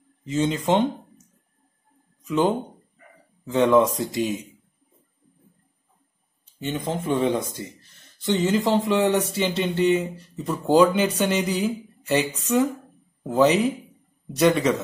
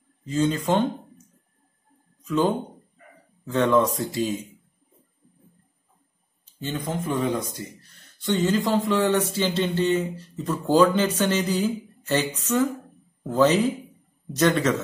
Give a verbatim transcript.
uniform flow velocity. Uniform flow velocity. So uniform flow velocity అంటే ఏంటి? ఇప్పుడు coordinates అనేది x, y, z కదా.